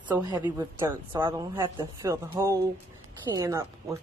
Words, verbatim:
so heavy with dirt, so I don't have to fill the whole can up with